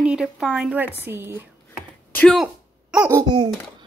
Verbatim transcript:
I need to find, let's see, two. Oh.